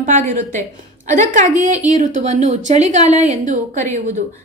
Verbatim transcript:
ತಂಪಾಗಿರುತ್ತೆ. ಅದಕ್ಕಾಗಿಯೇ ಈ ಋತುವನ್ನು ಚಳಿಗಾಲ ಎಂದು ಕರೆಯುವುದು.